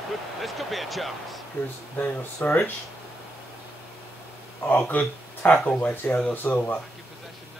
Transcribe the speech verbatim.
Good. This could be a chance. Here's Daniel Sturridge. Oh, good tackle by Thiago Silva.